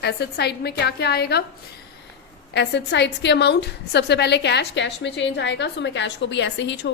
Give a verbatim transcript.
asset side में क्या क्या आएगा, एसेट साइड्स के अमाउंट, सबसे पहले कैश, कैश में चेंज आएगा, सो मैं कैश को भी ऐसे ही छोड़